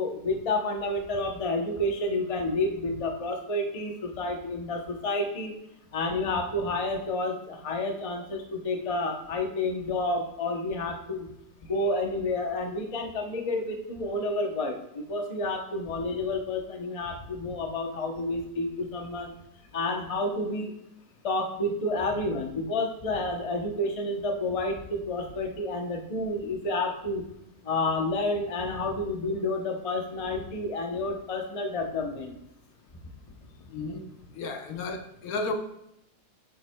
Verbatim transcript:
with the fundamental of the education you can live with the prosperity society in the society, and you have to higher chance higher chances to take a high paying job, or we have to go anywhere and we can communicate with to all over world, because you have to knowledgeable person, you have to know about how to be speak to someone and how to be talk with to everyone, because the education is the provide to prosperity and the tool if you have to uh, learn and how to build your the personality and your personal development. Mhm. Yeah, in other, in other